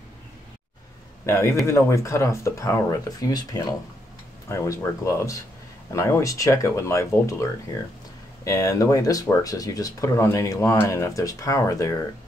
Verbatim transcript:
Now, even though we've cut off the power at the fuse panel, I always wear gloves, and I always check it with my volt alert here. And the way this works is you just put it on any line, and if there's power there,